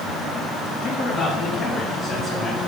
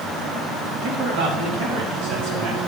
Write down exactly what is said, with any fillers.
You heard about the temperature sensor, right?